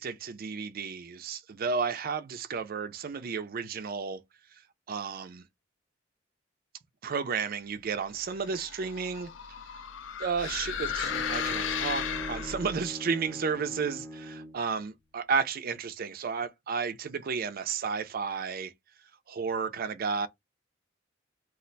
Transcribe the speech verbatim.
stick to D V Ds, though I have discovered some of the original um, programming you get on some of the streaming uh, shit with I can talk on some of the streaming services um, are actually interesting. So I I typically am a sci-fi horror kind of guy.